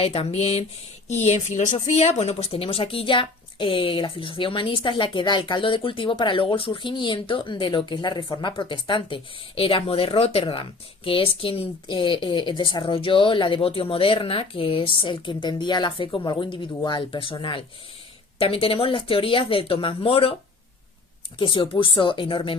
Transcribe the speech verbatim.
también. Y en filosofía, bueno, pues tenemos aquí ya eh, la filosofía humanista es la que da el caldo de cultivo para luego el surgimiento de lo que es la Reforma Protestante. Erasmo de Róterdam, que es quien eh, eh, desarrolló la devotio moderna, que es el que entendía la fe como algo individual, personal. También tenemos las teorías de Tomás Moro, que se opuso enormemente